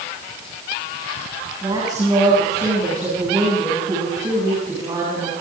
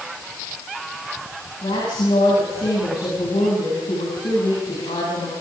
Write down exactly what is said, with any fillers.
Wax nerve chambers of the railway could be filled with carbon